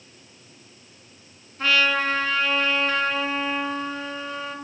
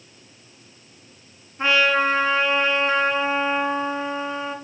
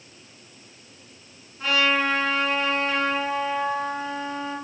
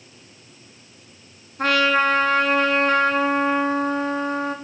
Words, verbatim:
(no speech)